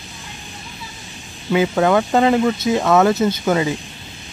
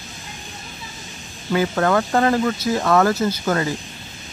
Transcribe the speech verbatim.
మీ ప్రవర్తనను గూర్చి ఆలోచించుకొనుడి.